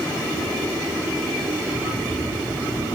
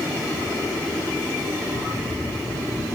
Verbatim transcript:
(no speech)